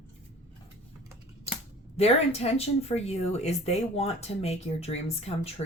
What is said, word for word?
Their intention for you is they want to make your dreams come true.